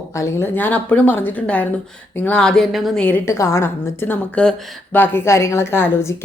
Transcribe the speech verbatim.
അല്ലെങ്കിൽ ഞാൻ അപ്പോഴും പറഞ്ഞിട്ടുണ്ടായിരുന്നു നിങ്ങൾ ആദ്യം എന്നെ ഒന്ന് നേരിട്ട് കാണാം, എന്നിട്ട് നമുക്ക് ബാക്കി കാര്യങ്ങളൊക്കെ ആലോചിക്കാം.